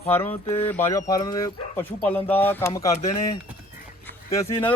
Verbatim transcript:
farm ਤੇ Bajwa farm ਦੇ ਪਸ਼ੂ ਪਾਲਣ ਦਾ ਕੰਮ ਕਰਦੇ ਨੇ ਤੇ ਅਸੀਂ ਇਹਨਾਂ